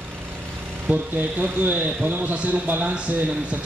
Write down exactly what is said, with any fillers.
porque creo que podemos hacer un balance en la administración.